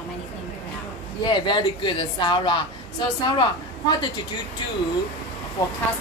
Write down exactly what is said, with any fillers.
Many things now. Yeah, very good, Sarah. So Sarah, what did you do for class